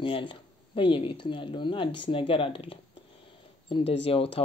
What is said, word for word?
ነው ያለው በየቤቱ ነው ያለውና አዲስ ነገር አይደለም እንደዚያው